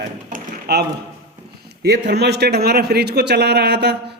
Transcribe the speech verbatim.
अब ये थर्मोस्टेट हमारा फ्रिज को चला रहा था,